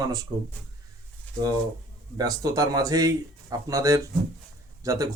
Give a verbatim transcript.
মানুষ খুব, তো ব্যস্ততার মাঝেই আপনাদের যাতে